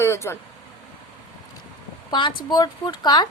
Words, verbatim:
প্রয়োজন। পাঁচ বর্গ ফুট কাঠ